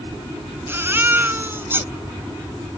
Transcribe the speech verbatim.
(no speech)